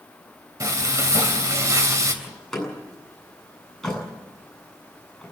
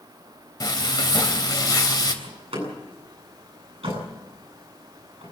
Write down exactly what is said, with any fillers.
(no speech)